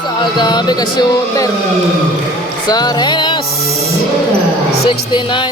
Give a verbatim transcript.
Grabe ka shooter. Sa Renas sixty-nine